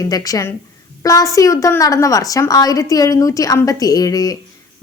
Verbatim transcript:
Induction. Plassey യുദ്ധം നടന്ന വർഷം ആയിരത്തി എഴുന്നൂറ്റി അമ്പത്തി ഏഴ്.